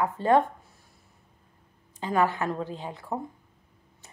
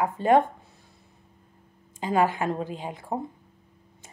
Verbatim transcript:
افلغ هنا راح نوريها لكم.